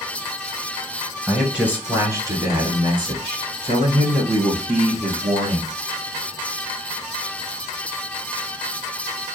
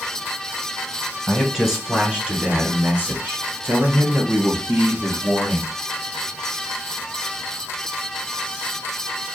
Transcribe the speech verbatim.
I have just flashed to Dad a message, telling him that we will heed his warning.